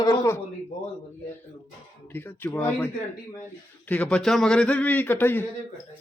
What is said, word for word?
ਬੋਲੀ ਬਹੁਤ ਵਧੀਆ। ਠੀਕ ਹੈ, ਜਵਾਬ ਭਾਈ ਠੀਕ ਹੈ। ਬੱਚਾ ਮਗਰ ਇਹਦੇ ਵੀ ਇਕੱਠਾ ਹੀ ਹੈ।